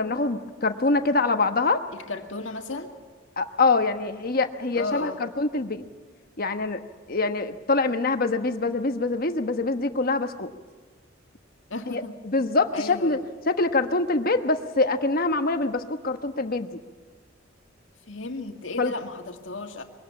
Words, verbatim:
بناخد كرتونه كده على بعضها. الكرتونه مثلا اه يعني هي هي شبه كرتونه البيض، يعني يعني طلع منها بزابيز بزابيز بزابيز، البزابيز دي كلها بسكوت. هي بالظبط شكل ايوه شكل كرتونه البيض، بس اكنها معموله بالبسكوت كرتونه البيض دي. فهمت. ايه ده؟ فال... لا ما حضرتهاش.